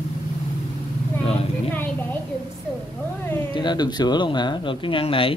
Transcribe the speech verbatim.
Này, rồi cái này để đường sữa. Cái đó đường sữa luôn hả? Rồi cái ngăn này